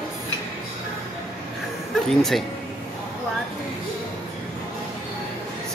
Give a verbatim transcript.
quince.